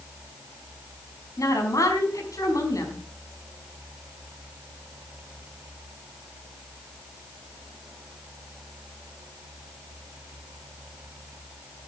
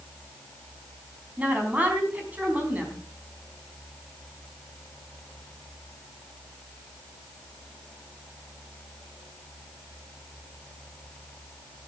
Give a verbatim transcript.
Not a modern picture among them.